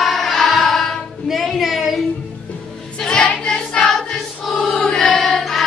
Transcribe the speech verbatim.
Nee, nee.